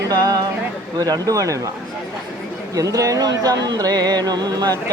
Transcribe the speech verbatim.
രണ്ടു വേണേ ചന്ദ്രനും ചന്ദ്രനും മറ്റ